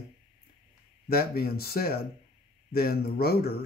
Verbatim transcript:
That being said, then the rotor